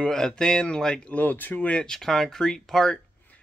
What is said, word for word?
a thin, like little two inch concrete part